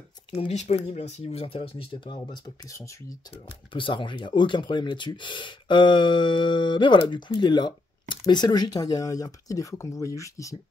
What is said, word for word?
Donc disponible, hein, si vous intéresse, n'hésitez pas, arobase pocpièce cent huit, on peut s'arranger, il n'y a aucun problème là-dessus. Euh, mais voilà, du coup, il est là. Mais c'est logique, hein, il y a, y a un petit défaut, comme vous voyez juste ici.